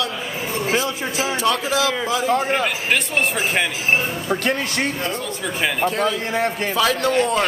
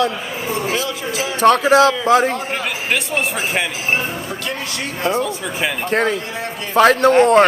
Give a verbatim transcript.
Phil, it's your turn. Talk it up, buddy. It up. This one's for Kenny. For Kenny Sheet? This one's for Kenny. Kenny, fighting the war.